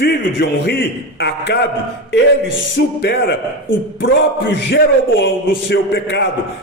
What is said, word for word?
filho de Onri, Acabe, ele supera o próprio Jeroboão no seu pecado.